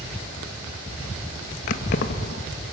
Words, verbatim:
(no speech)